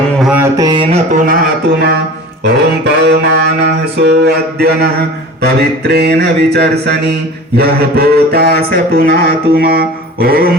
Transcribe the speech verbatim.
संहातेन पुनातुमा ओम पवमानः सो अद्यनः पवित्रेण विचर्षणि यः पोता स पुनातुमा ओम